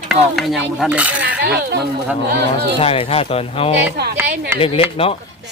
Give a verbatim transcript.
กอกมันยังบ่ทันได้มันบ่ทันได้สุดท้ายก็ถ้าตอนเฮาเล็กๆเนาะ